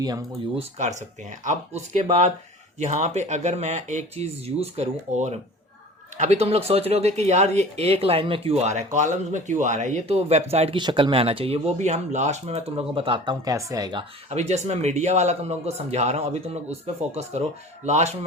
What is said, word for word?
भी हम यूज़ कर सकते हैं। अब उसके बाद यहाँ पे अगर मैं एक चीज़ यूज़ करूँ, और अभी तुम लोग सोच रहे होगे कि यार ये एक लाइन में क्यों आ रहा है, कॉलम्स में क्यों आ रहा है, ये तो वेबसाइट की शक्ल में आना चाहिए। वो भी हम लास्ट में मैं तुम लोगों को बताता हूँ कैसे आएगा। अभी जस्ट मैं मीडिया वाला तुम लोगों को समझा रहा हूँ, अभी तुम लोग उस पर फोकस करो, लास्ट में